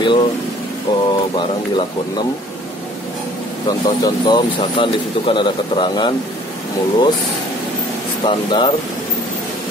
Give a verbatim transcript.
Mobil oh, barang di laku enam. Contoh-contoh misalkan di situ kan ada keterangan mulus, standar,